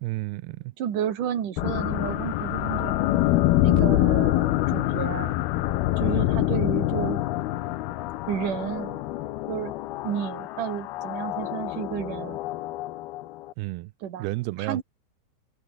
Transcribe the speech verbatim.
嗯。就比如说你说的那个《宫崎骏》里那个主角，就是他对于就人，就是你到底怎么样才算是一个人，嗯，对吧？人怎么样？他